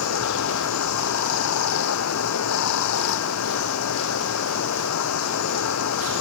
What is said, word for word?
(no speech)